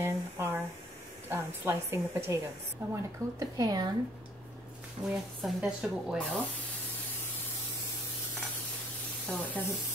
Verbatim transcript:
in our um, slicing the potatoes. I want to coat the pan with some vegetable oil so it doesn't